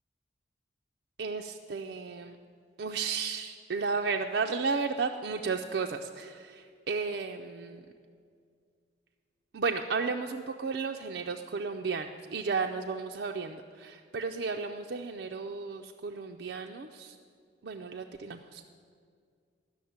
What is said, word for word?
Este, ush, la verdad, la verdad, muchas cosas. Em, bueno, hablemos un poco de los géneros colombianos y ya nos vamos abriendo. Pero si hablamos de géneros colombianos, bueno, latinos.